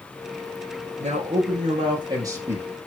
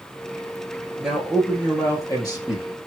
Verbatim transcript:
Now open your mouth and speak.